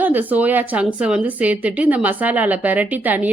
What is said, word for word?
அந்த சோயா சங்க்ஸை வந்து சேர்த்துட்டு இந்த மசாலாவில் பெரட்டி தனியாக